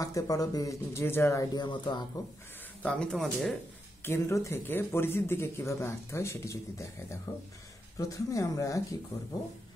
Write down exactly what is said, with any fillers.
আঁকতে পারো যে যার আইডিয়া মতো আঁকো। তো আমি তোমাদের কেন্দ্র থেকে পরিধির দিকে কিভাবে আঁকতে হয় সেটি যদি দেখাই। দেখো প্রথমে আমরা কি করব,